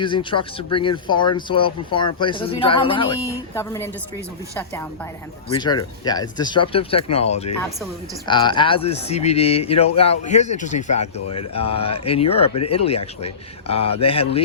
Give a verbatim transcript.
using trucks to bring in foreign soil from foreign places. Because we know how many government industries will be shut down by the hemp industry. We sure do. Yeah, it's disruptive technology. Absolutely disruptive. Uh, as is C B D. You know, now here's an interesting factoid. Uh, in Europe, in Italy actually, uh, they had